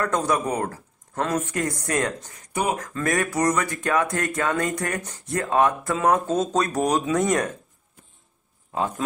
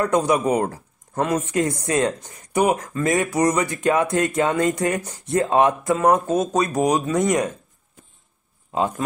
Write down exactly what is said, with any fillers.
Part of the God, हम उसके हिस्से हैं। तो मेरे पूर्वज क्या थे क्या नहीं थे, ये आत्मा को कोई बोध नहीं है। आत्मा